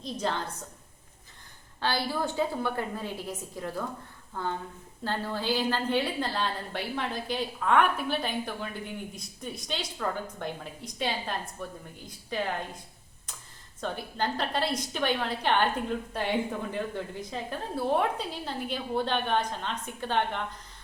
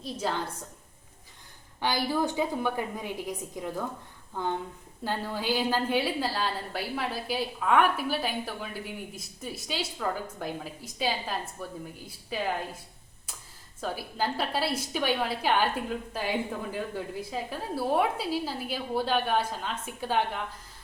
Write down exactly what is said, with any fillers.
ಈ ಜಾರ್ಸ್ ಇದು ಅಷ್ಟೇ ತುಂಬ ಕಡಿಮೆ ರೇಟಿಗೆ ಸಿಕ್ಕಿರೋದು. ನಾನು ಹೇ ನಾನು ಹೇಳಿದ್ನಲ್ಲ, ನಾನು ಬೈ ಮಾಡೋಕ್ಕೆ ಆರು ತಿಂಗಳ ಟೈಮ್ ತೊಗೊಂಡಿದ್ದೀನಿ ಇದಿಷ್ಟು ಇಷ್ಟೇ ಇಷ್ಟು ಪ್ರಾಡಕ್ಟ್ಸ್ ಬೈ ಮಾಡೋಕ್ಕೆ. ಇಷ್ಟೇ ಅಂತ ಅನ್ಸ್ಬೋದು ನಿಮಗೆ, ಇಷ್ಟ ಇಷ್ಟು ಸಾರಿ ನನ್ನ ಪ್ರಕಾರ ಇಷ್ಟು ಬೈ ಮಾಡೋಕ್ಕೆ ಆರು ತಿಂಗಳು ಟೈಮ್ ತೊಗೊಂಡಿರೋದು ದೊಡ್ಡ ವಿಷಯ. ಯಾಕಂದರೆ ನೋಡ್ತೀನಿ, ನನಗೆ ಹೋದಾಗ ಚೆನ್ನಾಗಿ ಸಿಕ್ಕಿದಾಗ